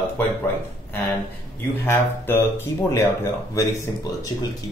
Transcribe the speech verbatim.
quite bright, and you have the keyboard layout here, very simple, chicle keyboard.